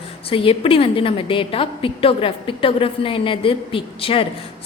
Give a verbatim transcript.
so எப்படி வந்து நம்ம டேட்டா பிக்டோகிராஃப் பிக்டோகிராஃப்னா என்னது பிக்சர்